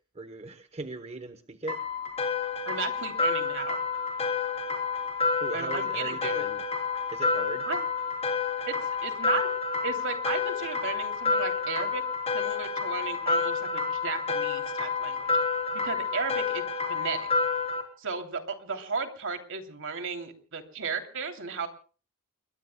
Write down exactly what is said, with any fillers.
Or you, can you read and speak it? I'm actually learning now. Ooh, I'm, I'm getting good. Is it hard? I'm, it's it's not. It's like I consider learning something like Arabic similar to learning almost like a Japanese type language because Arabic is phonetic. So the the hard part is learning the characters and how